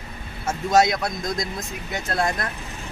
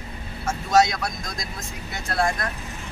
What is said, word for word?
अब दुआ अपन दो दिन में सीख गए चलाना।